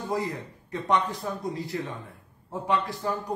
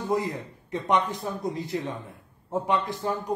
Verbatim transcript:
वही है कि पाकिस्तान को नीचे लाना है और पाकिस्तान को